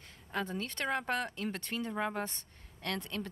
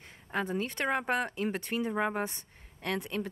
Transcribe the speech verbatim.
underneath the rubber, in between the rubbers, and in between